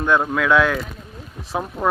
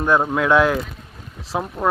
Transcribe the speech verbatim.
અંદર મેળાએ સંપૂર્ણ